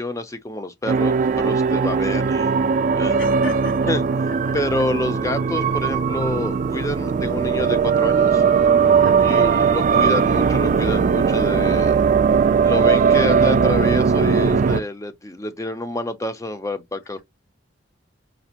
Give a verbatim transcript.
así como los perros, los perros te babean. Y, pero los gatos, por ejemplo, cuidan. Tengo un niño de cuatro años y lo cuidan mucho, lo cuidan mucho. De, lo ven que anda de travieso y este, le, le tiran un manotazo para, para